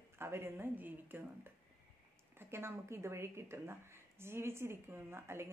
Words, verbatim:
അവരിന്ന് ജീവിക്കുന്നുണ്ട്. അതൊക്കെ നമുക്ക് ഇതുവഴി കിട്ടുന്ന ജീവിച്ചിരിക്കുന്ന അല്ലെങ്കിൽ